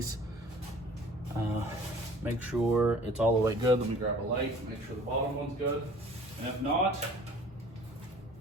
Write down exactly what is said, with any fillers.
Uh, make sure it's all the way good. Let me grab a light, make sure the bottom one's good. And if not,